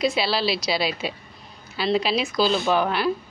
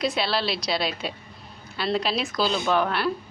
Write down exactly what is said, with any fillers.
సెలవులు ఇచ్చారు అయితే అందుకని స్కూల్ పోవా?